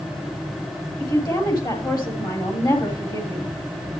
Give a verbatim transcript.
If you damage that horse of mine, I'll never forgive you.